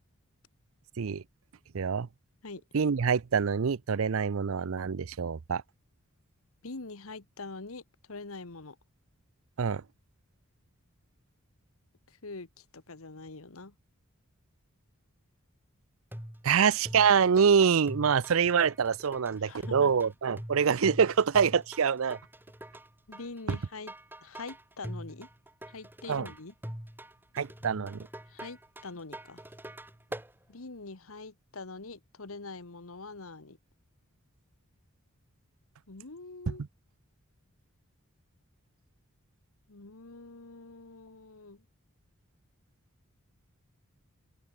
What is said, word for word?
C、いくよ。はい。瓶に入ったのに取れないものは何でしょうか？瓶に入ったのに取れないもの。うん。空気とかじゃないよな。確かに、まあ、それ言われたらそうなんだけど、まあ、俺が見てる答えが違うな。瓶に入入ったのに入っているのに、入ったのに。入ったのにか。瓶に入ったのに取れないものは何？うーん。うーん。